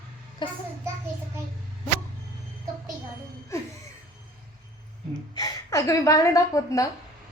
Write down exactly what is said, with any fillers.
कसं दाखवायचं काय कपडे घालून. अगं मी बाळ नाही दाखवत ना.